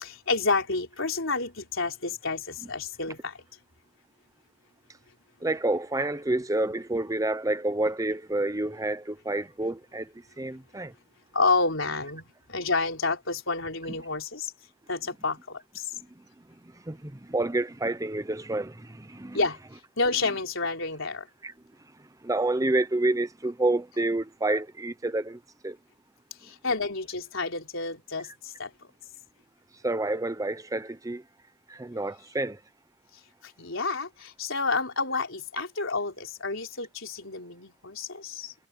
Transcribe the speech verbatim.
Exactly. Personality test disguises as silly fight. Like a final twist uh, before we wrap, like a what if uh, you had to fight both at the same time? Oh man. A giant duck plus one hundred mini horses? That's apocalypse. Forget fighting, you just run. Yeah. No shame in surrendering there. The only way to win is to hope they would fight each other instead. And then you just hide until dust settles. Survival by strategy, not strength. Yeah. So, um, Awais, after all this, are you still choosing the mini horses?